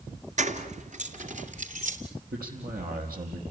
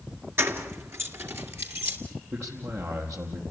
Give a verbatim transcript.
Fixing my eyes on the